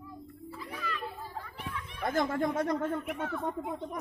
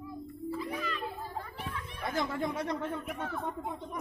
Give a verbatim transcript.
Tajong, tajong, tajong, tajong, cepat, cepat, cepat, cepat.